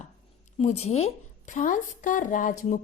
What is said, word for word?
मुझे फ्रांस का राजमुकुट